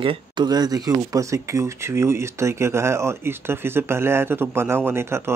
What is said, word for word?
तो गाइस देखिए ऊपर से क्यूच व्यू इस तरीके का है और इस तरफ इससे पहले आया था तो बना हुआ नहीं था तो